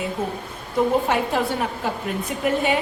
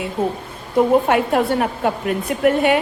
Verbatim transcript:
हो, तो वो फाइव थाउजेंड आपका प्रिंसिपल है